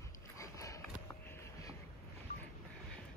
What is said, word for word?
(no speech)